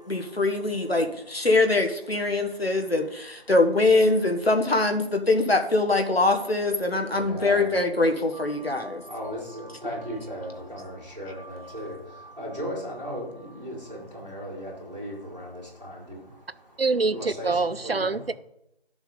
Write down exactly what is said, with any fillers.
be freely, like share their experiences and their wins and sometimes the things that feel like losses. And I'm, I'm very, very grateful for you guys. Oh, this is good. Thank you, Taylor, for coming and sharing that too. Uh, Joyce, I know you said to me earlier you had to leave around this time. Do you, I do need to go, Sean.